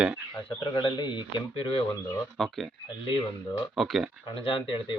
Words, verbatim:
ಆ ಛತ್ರಗಳಲ್ಲಿ ಈ ಕೆಂಪಿರುವೆ ಒಂದು, ಓಕೆ, ಹಳ್ಳಿ ಒಂದು, ಓಕೆ, ಕಣಜ ಅಂತ ಹೇಳ್ತೀವಿ.